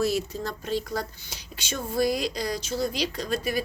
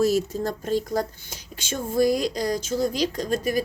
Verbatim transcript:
наприклад. Якщо ви чоловік, ви дивитесь